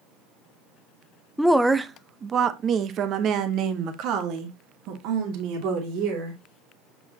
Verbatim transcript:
Moore bought me from a man named Macaulay, who owned me about a year.